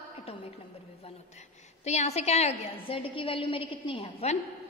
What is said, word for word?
Atomic number भी one होता है। तो यहाँ से क्या हो गया, z की वैल्यू मेरी कितनी है, वन।